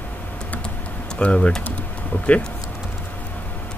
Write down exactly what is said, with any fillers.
private. Okay.